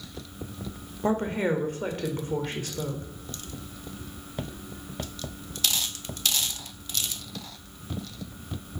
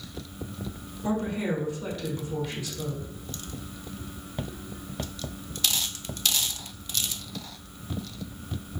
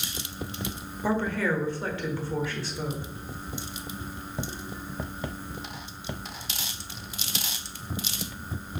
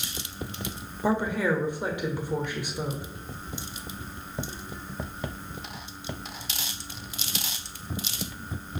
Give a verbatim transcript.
Barbara Hare reflected before she spoke.